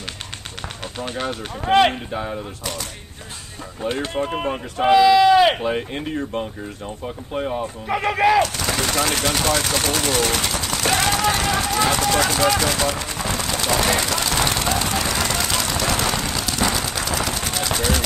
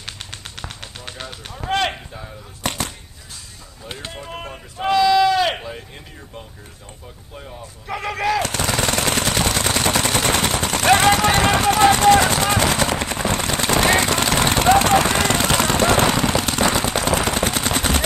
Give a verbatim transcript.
Up front guys are continuing right. to die out of this spot. Play your fucking bunkers, Tyler. Play into your bunkers. Don't fucking play off them. Go, go, go!